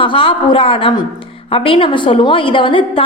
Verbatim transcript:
மகாபுராணம் அப்படின்னு நம்ம சொல்லுவோம். இதை வந்து